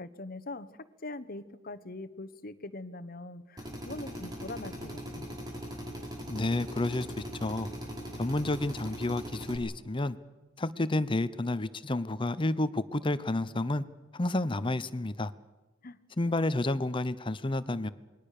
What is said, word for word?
발전해서 삭제한 데이터까지 볼 수 있게 된다면 그거는 좀 불안할 것 같아. 네, 그러실 수 있죠. 전문적인 장비와 기술이 있으면 삭제된 데이터나 위치 정보가 일부 복구될 가능성은 항상 남아 있습니다. 신발의 저장 공간이 단순하다면